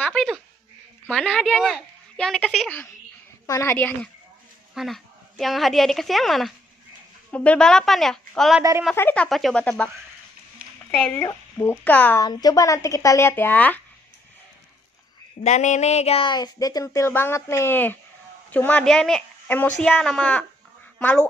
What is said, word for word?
Apa itu? Mana hadiahnya? Oh. Yang dikasih? Mana hadiahnya? Mana? Yang hadiah dikasih yang mana? Mobil balapan ya? Kalau dari Mas Adit apa? Coba tebak. Sendok. Bukan. Coba nanti kita lihat ya. Dan ini guys, dia centil banget nih. Cuma dia ini emosian sama malu